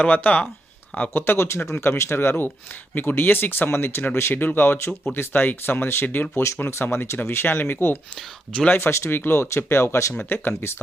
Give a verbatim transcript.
తర్వాత కొత్తగా వచ్చినటువంటి కమిషనర్ గారు మీకు డిఎస్సికి సంబంధించినటువంటి షెడ్యూల్ కావచ్చు, పూర్తి స్థాయికి సంబంధించిన షెడ్యూల్, పోస్ట్ పోన్కి సంబంధించిన విషయాన్ని మీకు జూలై ఫస్ట్ వీక్లో చెప్పే అవకాశం అయితే కనిపిస్తుంది.